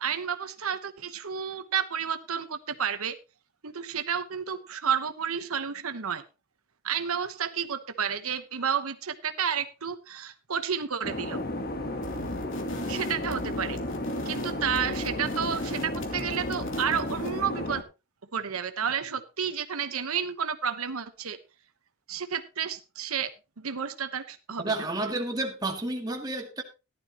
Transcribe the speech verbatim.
আইন ব্যবস্থা হয়তো কিছুটা পরিবর্তন করতে পারবে, কিন্তু সেটাও কিন্তু সর্বোপরি সলিউশন নয়। আইন ব্যবস্থা কি করতে পারে, যে বিবাহ বিচ্ছেদটাকে আরেকটু কঠিন করে দিল, সেটা হতে পারে, কিন্তু তা সেটা তো সেটা করতে গেলে তো আরো অন্য বিপদ ঘটে যাবে। তাহলে সত্যি যেখানে জেনুইন কোনো প্রবলেম হচ্ছে সেক্ষেত্রে সে ডিভোর্সটা তার হবে। আমাদের মধ্যে প্রাথমিকভাবে একটা